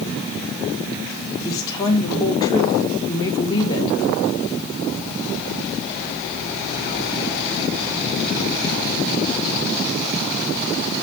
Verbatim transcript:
He's telling the whole truth. You may believe it.